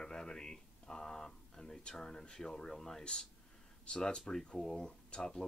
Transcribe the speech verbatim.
of ebony, um, and they turn and feel real nice. So that's pretty cool. Top load